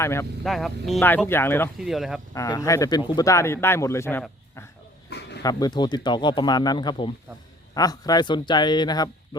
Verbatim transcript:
ได้ไหมครับได้ครับได้ทุกอย่างเลยเนาะที่เดียวเลยครับให้แต่เป็นคูเบต้านี่ได้หมดเลยใช่ไหมครับครับเบอร์โทรติดต่อก็ประมาณนั้นครับผมอ่ะใครสนใจนะครับ